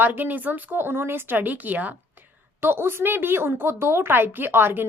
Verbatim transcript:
organisms को उन्होंने study किया तो उसमें भी उनको दो टाइप के ऑर्गेनिज्म